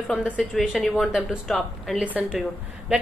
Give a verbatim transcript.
from the situation, you want them to stop and listen to you. Let